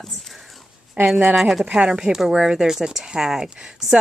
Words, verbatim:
And then I have the pattern paper wherever there's a tag. So